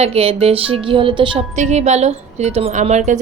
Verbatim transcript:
দেশি ঘি হলে তো সব থেকেই ভালো। যদি তোমার আমার কাছে